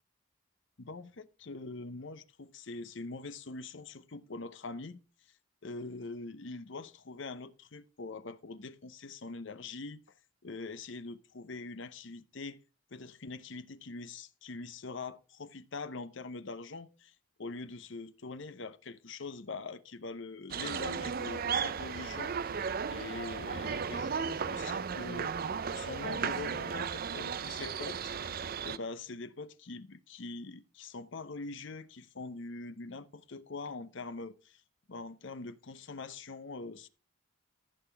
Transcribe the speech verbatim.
Bah, en fait, euh, moi, je trouve que c'est, c'est une mauvaise solution, surtout pour notre ami. Euh, il doit se trouver un autre truc pour, ah bah, pour dépenser son énergie, euh, essayer de trouver une activité, peut-être une activité qui lui, qui lui sera profitable en termes d'argent, au lieu de se tourner vers quelque chose bah, qui va le l'éloigner de, de sa religion. Et je pense que son environnement, tous ses potes, eh ben, c'est des potes qui, qui, qui sont pas religieux, qui font du, du n'importe quoi en termes, en termes de consommation. euh,